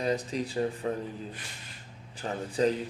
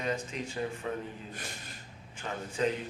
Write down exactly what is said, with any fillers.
ass teacher in front of you trying to tell you